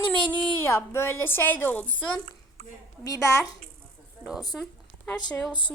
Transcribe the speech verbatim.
menüyü yap. Böyle şey de olsun. Biber de olsun. Her şey olsun.